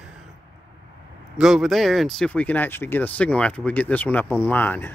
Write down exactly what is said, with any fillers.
go over there and see if we can actually get a signal after we get this one up online.